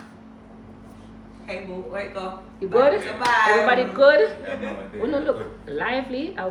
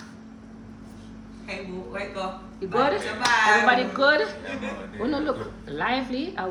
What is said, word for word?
Hey, boo. Wait, go. You good? Bye. Everybody good? Oh, no, look lively.